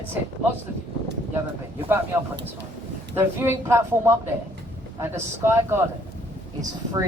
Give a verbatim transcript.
That's it, lost the view. You haven't been. You back me up on this one. The viewing platform up there at the Sky Garden is free.